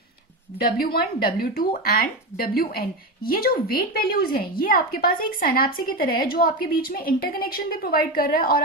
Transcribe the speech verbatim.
W one, W two and W N. ये जो wait values हैं ये आपके पास एक साइनेप्स की तरह है जो आपके बीच में इंटरकनेक्शन भी प्रोवाइड कर रहा है और